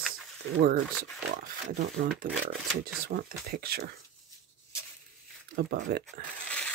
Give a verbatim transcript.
words off. I don't want the words. I just want the picture above it.